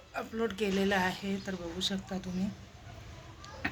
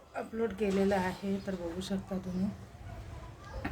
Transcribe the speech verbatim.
Upload केलेलं आहे, तर बघू शकता तुम्ही.